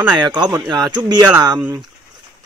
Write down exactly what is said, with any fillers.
Con này có một uh, chút bia là